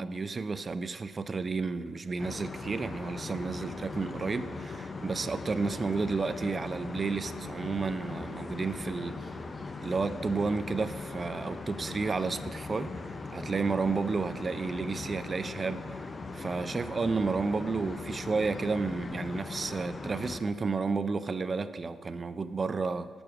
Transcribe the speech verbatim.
أبي يوسف، بس أبي يوسف الفترة دي مش بينزل كتير، يعني هو لسه منزل تراك من قريب. بس أكتر ناس موجودة دلوقتي على البلاي ليست عموما موجودين في ال- اللي هو التوب واحد كده، في أو التوب تلاتة على سبوتيفاي. هتلاقي مروان بابلو، هتلاقي ليجيسي، هتلاقي شهاب. فشايف اه ان مروان بابلو في شوية كده من- يعني نفس ترافيس. ممكن مروان بابلو خلي بالك لو كان موجود بره